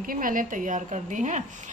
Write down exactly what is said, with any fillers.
कि मैंने तैयार कर दी हैं।